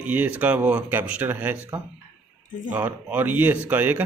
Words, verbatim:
ये इसका वो कैपेसिटर है इसका, और और ये इसका एक